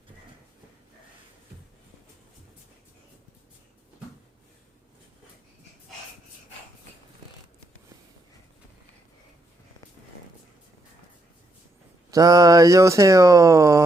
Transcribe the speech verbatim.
자, 이제 오세요.